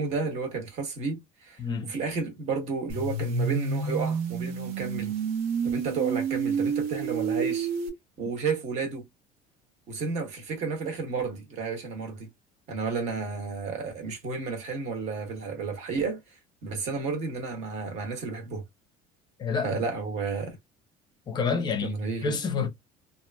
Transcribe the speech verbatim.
ده اللي هو كان خاص بيه، مم. وفي الاخر برضو اللي هو كان ما بين ان هو هيقع وما بين ان هو مكمل. طب انت هتقع ولا هتكمل؟ طب انت بتحلم ولا عايش؟ وشايف ولاده. وصلنا في الفكره ان هو في الاخر مرضي. لا يا باشا انا مرضي. انا ولا انا مش مهم انا في حلم ولا في الح- ولا في حقيقه. بس انا مرضي ان انا مع مع الناس اللي بحبهم. لا، فلا هو وكمان كان يعني رهيب. كريستوفر